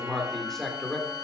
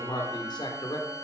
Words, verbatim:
marketing sector